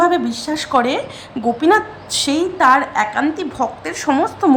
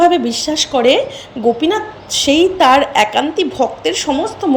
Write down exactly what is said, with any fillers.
ভাবে বিশ্বাস করে গোপীনাথ সেই তার একান্তী ভক্তের সমস্ত